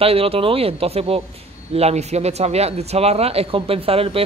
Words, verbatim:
tal y del otro no, y entonces pues la misión de esta, de esta barra es compensar el peso